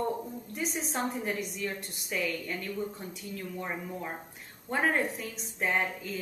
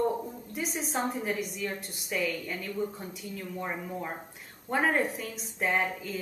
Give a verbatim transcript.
this is something that is here to stay, and it will continue more and more. One of the things that is